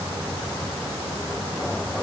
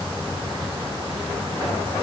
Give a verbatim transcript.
(no speech)